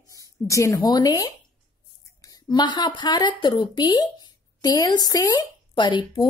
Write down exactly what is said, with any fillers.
जिन्होंने महाभारत रूपी तेल से परिपूर्ण